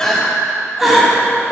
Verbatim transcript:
(no speech)